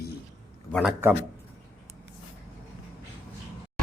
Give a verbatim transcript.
வணக்கம்.